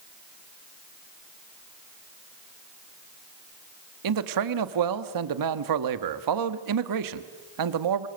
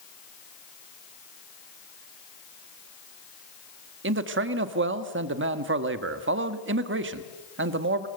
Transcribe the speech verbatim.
In the train of wealth and demand for labor followed immigration, and the more